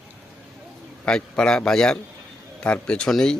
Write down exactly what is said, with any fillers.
পাইকপাড়া বাজার, তার পেছনেই